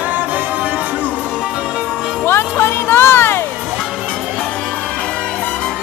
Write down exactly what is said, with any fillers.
one twenty-nine.